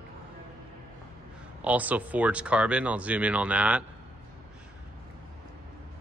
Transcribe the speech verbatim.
Also forged carbon, I'll zoom in on that.